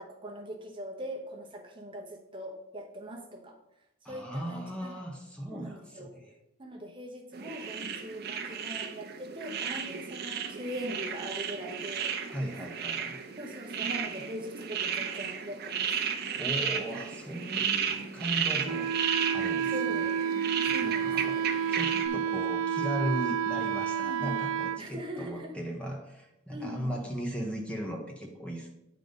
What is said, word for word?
ここの劇場でこの作品がずっとやってますとか、そういった感じな、ああ、そうなんでそうなんですよ。すね。なので平日も土日もやってて、たまにその休園日があるぐらいで、はいはいはい。そうそうそう、なので平日でも全然やってます。おお、そういう感覚もあるんですね。そう、そうなんですよ。ちょっとこう気軽になりました。なんかこうチケット持ってれば、なんかあんま気にせず行けるのって結構いいです